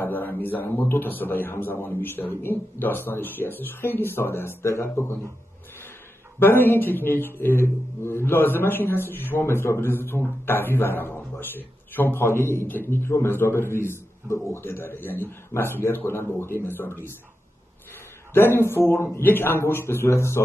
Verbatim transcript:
دارن میزنن، ما دو تا صدای همزمان میشنویم. این داستان چی هستش؟ خیلی ساده است، دقت بکنید. برای این تکنیک لازمش این هست که شما مضراب ریزتون قوی و روان باشه، چون پایه این تکنیک رو مضراب ریز به عهده داره، یعنی مسئولیت کلا به عهده مضراب ریز. در این فرم یک انگشت به صورت